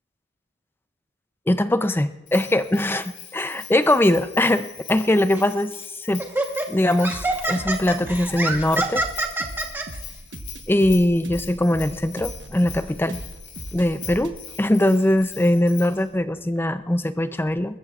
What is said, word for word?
Yo tampoco sé. Es que he comido. Es que lo que pasa es, se- digamos, es un plato que se hace en el norte y yo soy como en el centro, en la capital de Perú. Entonces, en el norte se cocina un seco de chabelo